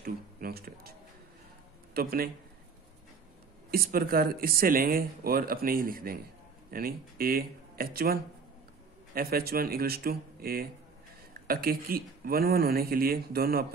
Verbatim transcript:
To long stretch. तो अपने इस प्रकार इससे लेंगे और अपने ये लिख देंगे, यानी A H one F H one equals to A. अकेकी one one होने के लिए दोनों